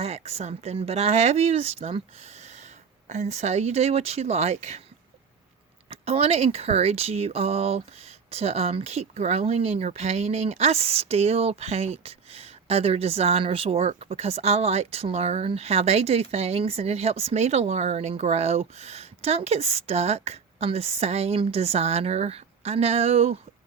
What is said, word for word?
hack something, but I have used them. And so you do what you like. I want to encourage you all to um, keep growing in your painting. I still paint other designers' work because I like to learn how they do things, and it helps me to learn and grow. Don't get stuck on the same designer. I know